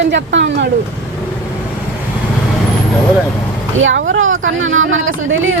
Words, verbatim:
చెప్తా ఉన్నాడు. ఎవరో ఒక అన్న మనకు అసలు తెలియదు.